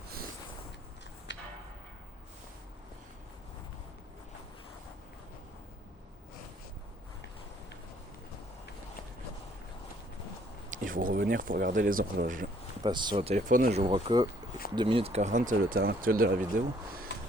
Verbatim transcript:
Il faut revenir pour regarder les horloges. Je passe sur le téléphone et je vois que deux minutes quarante est le temps actuel de la vidéo.